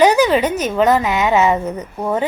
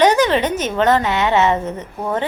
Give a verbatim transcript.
விட்டது விடிஞ்சு இவ்வளோ நேரம் ஆகுது. ஒரு